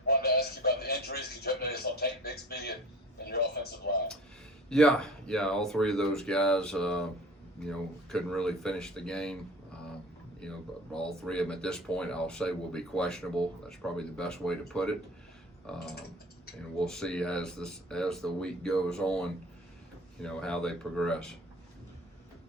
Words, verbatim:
wanted to ask you about the injuries because you updated us on Tank Bigsby and, and your offensive line. Yeah, yeah, all three of those guys, uh, you know, couldn't really finish the game. Uh, you know, but all three of them at this point, I'll say, will be questionable. That's probably the best way to put it. Um, and we'll see as this as the week goes on, you know, how they progress.